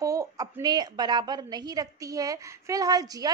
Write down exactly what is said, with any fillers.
को अपने बराबर नहीं रखती है। फिलहाल जिया